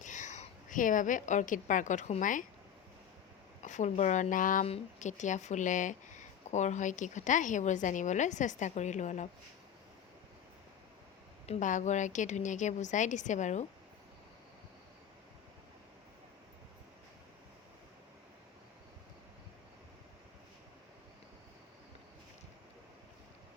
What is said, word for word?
সেইবাবে অৰ্কিড পাৰ্কত সোমাই ফুলবোৰৰ নাম, কেতিয়া ফুলে, ক'ৰ হয় কি কথা সেইবোৰ জানিবলৈ চেষ্টা কৰিলোঁ অলপ। বাগৰাকীয়ে ধুনীয়াকৈ বুজাই দিছে বাৰু।